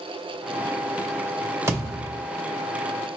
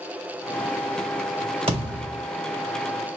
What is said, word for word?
(no speech)